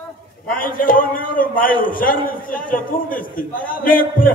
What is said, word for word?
माई जेवणावर माई हुशार दिसते, चतुर दिसते.